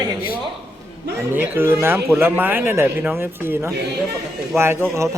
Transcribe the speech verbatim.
อันนี้คือน้ำผลไม้นั่นแหละพี่น้องเอฟซีเนาะวายก็เขา